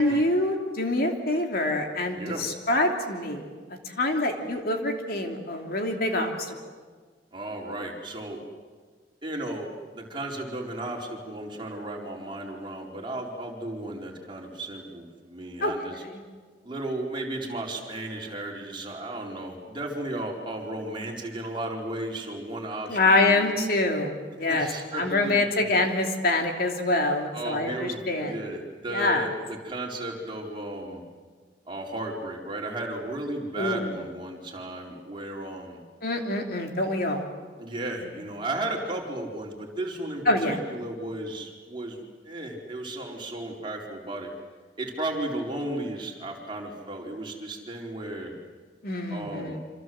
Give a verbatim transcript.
Can you do me a favor and Yeah. describe to me a time that you overcame a really big obstacle? All right. So, you know, the concept of an obstacle, I'm trying to wrap my mind around, but I'll I'll do one that's kind of simple for me. I just Okay. little maybe it's my Spanish heritage or something. I don't know. Definitely a, a romantic in a lot of ways. So one I obstacle. am too. Yes, I'm romantic and Hispanic as well, so Oh, I beautiful. understand. Yeah. The Yes. the concept of um a heartbreak, right? I had a really bad one one time where um Mm-mm-mm. Don't we all? yeah, you know, I had a couple of ones, but this one in Oh, yeah. particular was was eh, it was something so impactful about it. It's probably the loneliest I've kind of felt. It was this thing where um Mhm.